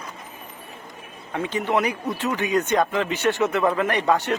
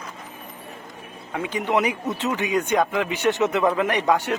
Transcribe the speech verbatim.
আমি কিন্তু অনেক উঁচু উঠে গেছি, আপনারা বিশ্বাস করতে পারবেন না। এই বাঁশের